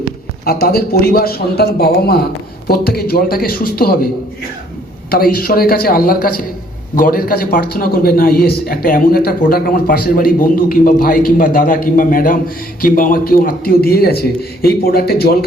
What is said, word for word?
আর তাদের পরিবার, সন্তান, বাবা মা প্রত্যেকে জলটাকে সুস্থ হবে, তারা ঈশ্বরের কাছে, আল্লাহর কাছে, গডের কাছে প্রার্থনা করবে, না ইয়েস একটা এমন একটা প্রোডাক্ট আমার পাশের বাড়ি বন্ধু কিংবা ভাই কিংবা দাদা কিংবা ম্যাডাম কিংবা আমার কেউ আত্মীয় দিয়ে গেছে, এই প্রোডাক্টের জল